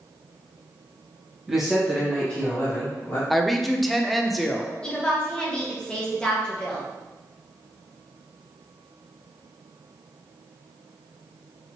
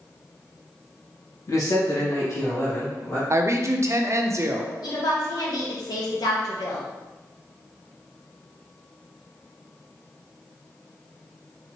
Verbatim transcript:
It is said that in nineteen eleven, Le- I read you ten and zero. In a box handy, it saves a doctor bill.